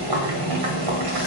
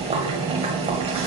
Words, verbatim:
(no speech)